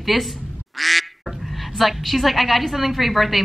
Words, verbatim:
this. It's like, she's like, I got you something for your birthday.